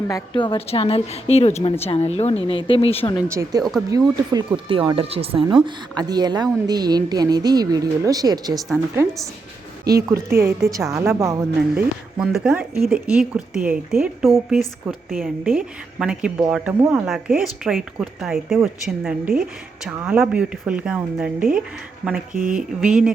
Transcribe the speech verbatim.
Back to our channel. ఈరోజు మన ఛానల్లో నేనైతే మీషో నుంచి అయితే ఒక బ్యూటిఫుల్ కుర్తీ ఆర్డర్ చేశాను. అది ఎలా ఉంది ఏంటి అనేది ఈ వీడియోలో షేర్ చేస్తాను ఫ్రెండ్స్. ఈ కుర్తీ అయితే చాలా బాగుందండి. ముందుగా ఇది ఈ కుర్తీ అయితే టూ పీస్ కుర్తీ అండి. మనకి బాటము అలాగే స్ట్రైట్ కుర్తా అయితే వచ్చిందండి. చాలా బ్యూటిఫుల్గా ఉందండి. మనకి వీ నెక్